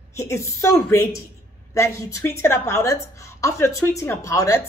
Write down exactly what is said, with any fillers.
he is so ready that he tweeted about it. After tweeting about it,